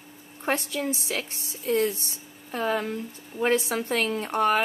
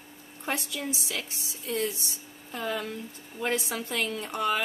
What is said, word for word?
Question six is, um, what is something odd